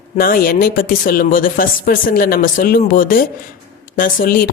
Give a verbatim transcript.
நான் என்னை பற்றி சொல்லும்போது ஃபர்ஸ்ட் பர்சனில் நம்ம சொல்லும்போது நான் சொல்லி